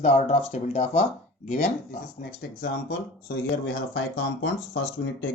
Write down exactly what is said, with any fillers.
the order of stability of a given. This is next example. So here we have five compounds. First we need to take